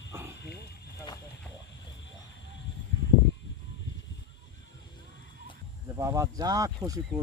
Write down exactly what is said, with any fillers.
যে বাবা যা খুশি